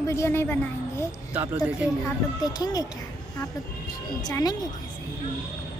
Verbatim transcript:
Video नहीं बनाएंगे तो आप लोग तो देखेंगे। फिर आप लोग देखेंगे क्या? आप लोग जानेंगे कैसे?